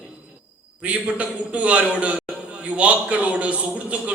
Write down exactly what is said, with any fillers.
പ്രിയപ്പെട്ട കൂട്ടുകാരോട്, യുവാക്കളോട്, സുഹൃത്തുക്കളോട്